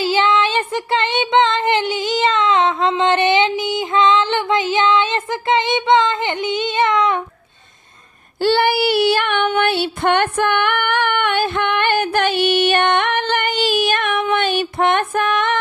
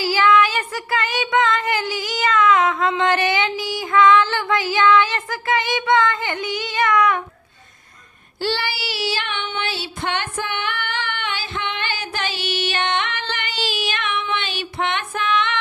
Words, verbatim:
भैया यस कई बहेलिया हमरे निहाल भैया यस कई बहेलिया लैया वही फसाए हाय दैया लैया वही फसा।